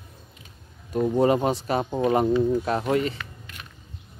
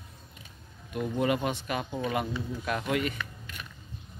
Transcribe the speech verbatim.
Tubo lang pas kapal, walang kahoy.